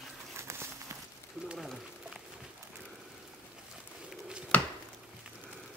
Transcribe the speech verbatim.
Tulur ada.